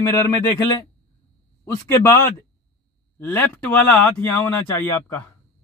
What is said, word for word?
Mirror में देख लें। उसके बाद लेफ्ट वाला हाथ यहाँ होना चाहिए आपका।